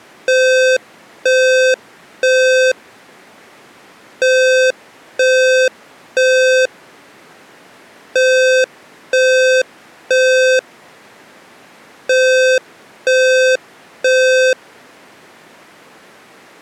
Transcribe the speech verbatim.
(no speech)